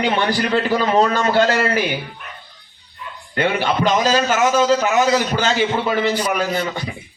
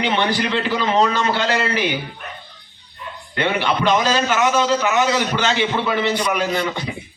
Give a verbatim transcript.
మనుషులు పెట్టుకున్న మూఢనమ్మకాలేనండి. దేవునికి అప్పుడు అవలేదని తర్వాత అవుతుంది, తర్వాత కాదు, ఇప్పుడు దాకా ఎప్పుడు బండి మించబడలేదు నేను.